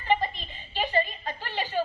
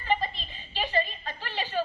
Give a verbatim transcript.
छत्रपती केशरी अतुल्य शोभ